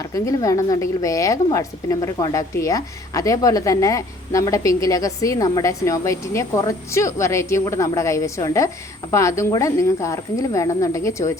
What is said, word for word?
ആർക്കെങ്കിലും വേണമെന്നുണ്ടെങ്കിൽ വേഗം വാട്സപ്പ് നമ്പറിൽ കോൺടാക്റ്റ് ചെയ്യുക. അതേപോലെ തന്നെ നമ്മുടെ പിങ്ക് ലെഗസി, നമ്മുടെ സ്നോ വൈറ്റിൻ്റെ കുറച്ച് വെറൈറ്റിയും കൂടെ നമ്മുടെ കൈവശമുണ്ട്. അപ്പോൾ അതും കൂടെ നിങ്ങൾക്ക് ആർക്കെങ്കിലും വേണമെന്നുണ്ടെങ്കിൽ ചോദിച്ചാൽ